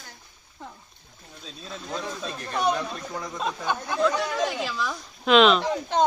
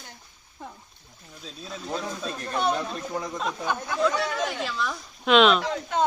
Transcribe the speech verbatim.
ಹಾ